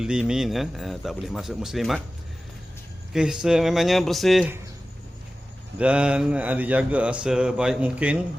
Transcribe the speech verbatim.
Muslimin ya, eh, tak boleh masuk muslimat. Okey, sememangnya bersih dan dijaga sebaik mungkin